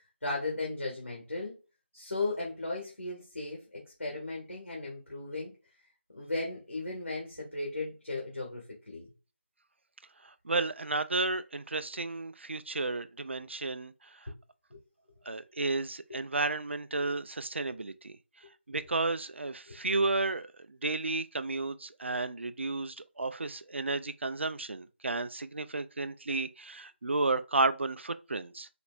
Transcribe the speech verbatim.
rather than judgmental. So employees feel safe experimenting and improving when even when separated ge- geographically. Well, another interesting future dimension uh, is environmental sustainability because uh, fewer daily commutes and reduced office energy consumption can significantly lower carbon footprints.